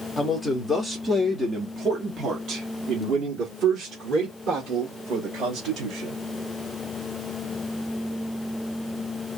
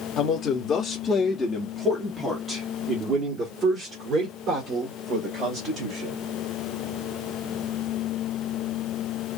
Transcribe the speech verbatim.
Hamilton thus played an important part in winning the first great battle for the Constitution.